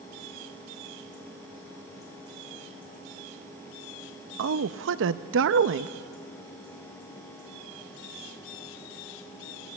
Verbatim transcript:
Oh, what a darling.